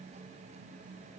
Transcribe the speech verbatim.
(no speech)